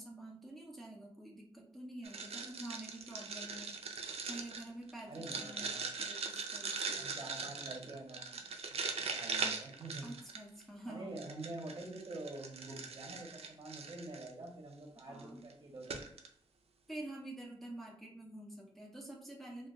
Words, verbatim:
ऐसा बात तो नहीं हो जाएगा, कोई दिक्कत तो नहीं है, मतलब खाने की प्रॉब्लम है, कहीं अगर हमें पैदल जाना है। अच्छा अच्छा हाँ हमने होटल भी तो बुक किया ना, तो सामान होटल में रहेगा, फिर हम लोग कार बुक हाँ करके इधर उधर फिर हम इधर उधर मार्केट में घूम सकते हैं। तो सबसे पहले